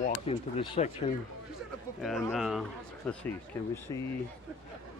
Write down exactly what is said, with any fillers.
Walk into this section, and uh, let's see, can we see